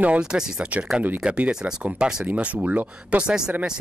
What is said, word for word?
Inoltre si sta cercando di capire se la scomparsa di Masullo possa essere messa